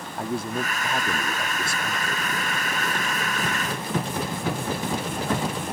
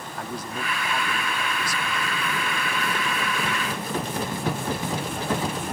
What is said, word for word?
I was in agony of discomfort.